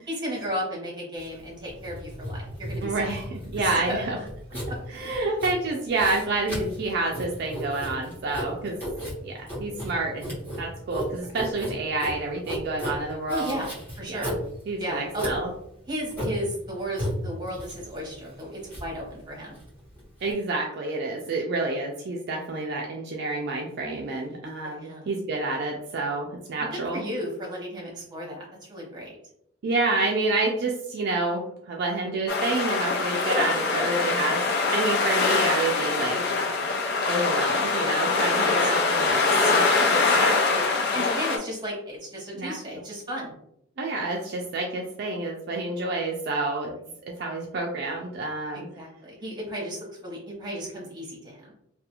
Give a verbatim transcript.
He's gonna grow up and make a game and take care of you for life. You're gonna be set. Right. Yeah, I know. I just, yeah, I'm glad he has his thing going on. So, because, yeah, he's smart and that's cool. Because especially with A I and everything going on in the world. Oh, yeah, for sure. Yeah, he's yeah. next level. His, his, the world, the world is his oyster. It's wide open for him. Exactly, it is. It really is. He's definitely that engineering mind frame, and um, yeah. he's good at it, so it's natural. Good for you for letting him explore that. That's really great. Yeah, I mean, I just, you know, I let him do his thing, and hopefully he's good at it. So it really has. I mean, for me, I would be like, overwhelmed, you know, trying to do something. And again, it's just like, it's just a Tuesday. It's just fun. Oh yeah, it's just like his thing. It's what he enjoys, so it's it's how he's programmed. Um, exactly. He, it probably just looks really. It probably just comes easy to him.